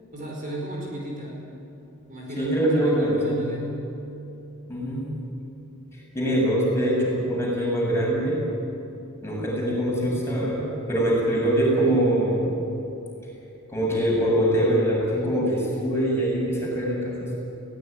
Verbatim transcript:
O sea, se ve como chiquitita. Sí, Imagínate creo que algo tan grande. Ujú. Tiene dos, de hecho, una que es más grande. Nunca entendí cómo se usaba, pero me explicó que es como, como que por goteo y la cuestión como que sube y ahí empieza a caer el café.